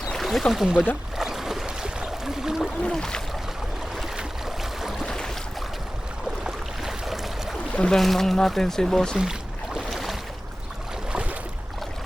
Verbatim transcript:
May kangkong ba dyan? Sundan lang natin si bossing.